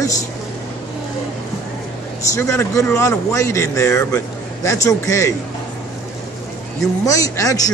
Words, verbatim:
Still got a good lot of white in there, but that's okay. You might actually